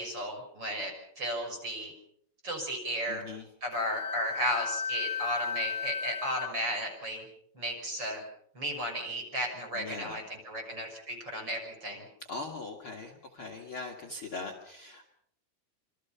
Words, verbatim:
Diesel, when it fills the fills the air Mhm. of our our house, it automa it it automatically makes, uh, me wanna eat that and oregano. Yeah. I think oregano should be put on everything. Oh, okay, okay, yeah, I can see that.